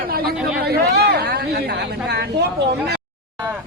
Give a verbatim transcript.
อันนี้อาสาเหมือนกันพวกผมเนี่ย